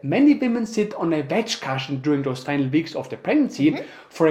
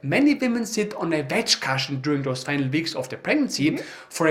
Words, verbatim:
Many women sit on a veg cushion during those final weeks of the pregnancy. Mm-hmm. For